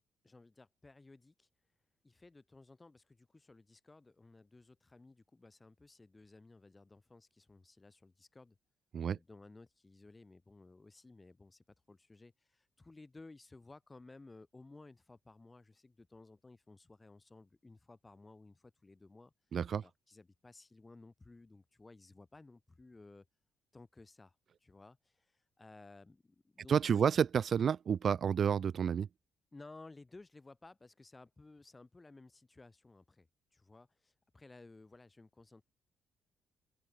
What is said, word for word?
j'ai envie de dire périodique. Il fait de temps en temps, parce que du coup sur le Discord, on a deux autres amis, du coup, bah, c'est un peu ces deux amis, on va dire, d'enfance qui sont aussi là sur le Discord, heu, Ouais. dont un autre qui est isolé, mais bon, heu, aussi, mais bon, c'est pas trop le sujet. Tous les deux, ils se voient quand même, heu, au moins une fois par mois. Je sais que de temps en temps, ils font une soirée ensemble une fois par mois ou une fois tous les deux mois, D'accord. alors qu'ils habitent pas si loin non plus, donc tu vois, ils se voient pas non plus, heu, tant que ça, tu vois? Hem, Et toi, donc tu vois cette personne-là ou pas, en dehors de ton ami? non, les deux je les vois pas parce que c'est un peu c'est un peu la même situation après, tu vois? Après là, heu, voilà, je vais me concent